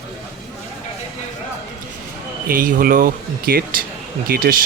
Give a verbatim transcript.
এই হলো গেট, গেটের